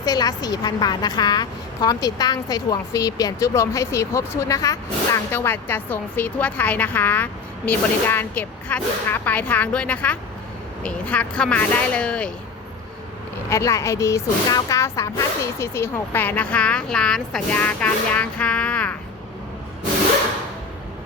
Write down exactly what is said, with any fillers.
เส้นละ สี่พัน บาทนะคะพร้อมติดตั้งใส่ถ่วงฟรีเปลี่ยนจุ๊บลมให้ฟรีครบชุดนะคะต่างจังหวัดจัดส่งฟรีทั่วไทยนะคะมีบริการเก็บค่าสินค้าปลายทางด้วยนะคะนี่ทักเข้ามาได้เลยแอดไลน์ ไอ ดี ศูนย์ เก้า เก้า สาม ห้า สี่ สี่ สี่ หก แปดนะคะร้านสัญญาการยางค่ะ